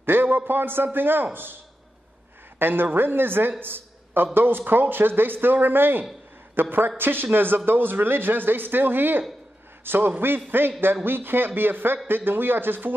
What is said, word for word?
They were upon something else. And the remnants of those cultures, they still remain. The practitioners of those religions, they still here. So if we think that we can't be affected, then we are just fooling.